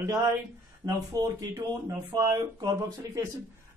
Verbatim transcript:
died. Now four ketone, now five carboxylic acid.